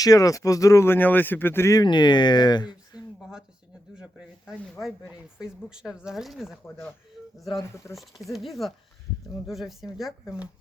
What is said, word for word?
Ще раз поздоровлення Лесі Петрівні. Дякую всім, багато сьогодні дуже привітань в Вайбері. В Фейсбук ще взагалі не заходила. Зранку трошечки забігла, тому дуже всім дякуємо.